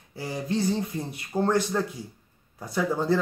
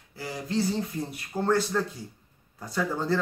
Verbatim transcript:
é, Visa Infinity, como esse daqui, tá certo? A bandeira